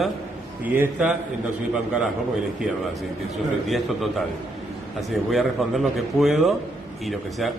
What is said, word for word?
Y esta no sirve para un carajo porque es la izquierda, así que eso es tiesto total. Así que voy a responder lo que puedo y lo que sea